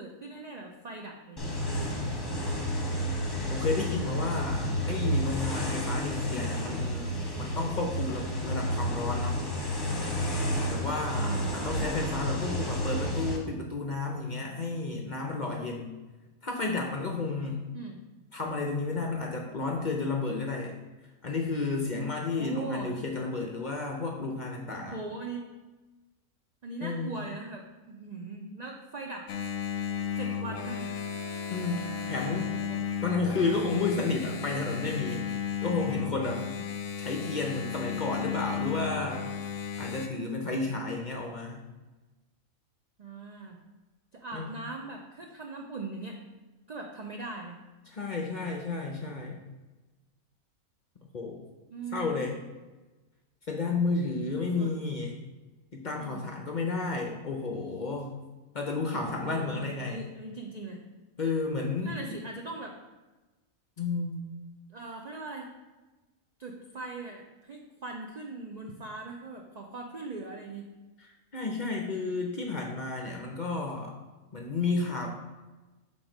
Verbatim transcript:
เกิดขึ้นแน่ๆแบบไฟดับผมเคยได้ยินมาว่าไอ้โรงงานไฟฟ้านิวเคลียร์มันมันต้องควบคุมระดับความร้อนนะแต่ว่าต้องใช้ไฟฟ้าแบบควบคุมแบบเปิดประตูปิดประตูน้ำอย่างเงี้ยให้น้ำมันหล่อเย็นถ้าไฟดับมันก็คงทำอะไรตรงนี้ไม่ได้มันอาจจะร้อนเกินจนระเบิดก็ได้อันนี้คือเสียงมาที่โรงงานนิวเคลียร์จะระเบิดหรือว่าพวกโรงงานต่างๆโอ้ยอันนี้น่ากลัวเลยนะแบบแล้วไฟดับเจ็ดวันแถมมันกลางคืนก็คงมืดสนิทอ่ะไฟถนนไม่มีก็คงเห็นคนแบบใช้เทียนสมัยก่อนหรือเปล่าหรือว่าอาจจะถือเป็นไฟฉายอย่างเงี้ยออกมาอ่าจะอาบน้ำแบบเครื่องทำน้ำอุ่นอย่างเงี้ยก็แบบทำไม่ได้ใช่ใช่ใช่ใช่โอ้โหเศร้าเลยสัญญาณมือถือไม่มีติดตามข่าวสารก็ไม่ได้โอ้โหเราจะรู้ข่าวสารบ้านเมืองได้ไงจริงๆเลยเออเหมือนนั่นแหละสิอาจจะต้องแบบเออเขาเรียกว่าอะไรจุดไฟแบบให้ควันขึ้นบนฟ้าไหมเพื่อแบบขอความช่วยเหลืออะไรนี้ใช่ใช่คือที่ผ่านมาเนี่ยมันก็เหมือนมีข่าว